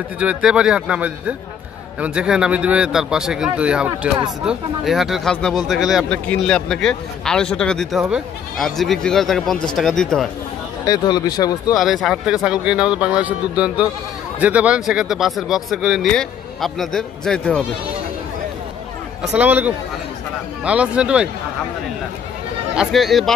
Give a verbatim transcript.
তেবাড়ি হাট নামে দিতে এবং যেখানে নামিয়ে দিবে তার পাশে কিন্তু এই হাটটি অবস্থিত। এই হাটের খাজনা বলতে গেলে আপনি কিনলে আপনাকে আড়াইশো টাকা দিতে হবে, আর যে বিক্রি করে তাকে পঞ্চাশ টাকা দিতে হয়। এই তো হলো বিষয়বস্তু। আর এই হাট থেকে ছাগল কিনে আমাদের বাংলাদেশের দূর দূরান্ত যেতে পারেন, সেক্ষেত্রে বাসের বক্সে করে নিয়ে আপনাদের যাইতে হবে। আসসালামু আলাইকুম, ভালো আছেন সেন্টু ভাই? আজকে এই